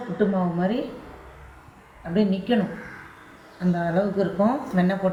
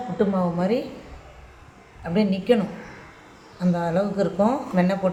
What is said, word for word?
புட்டு மாவு மாதிரி அப்படியே நிற்கணும், அந்த அளவுக்கு இருக்கும். வெண்ணெய் போட்டு